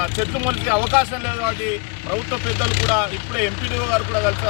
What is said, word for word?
చెట్లు మొలిచే అవకాశం లేదు కాబట్టి ప్రభుత్వ పెద్దలు కూడా ఇప్పుడే ఎంపీడీఓ గారు కూడా కలిసి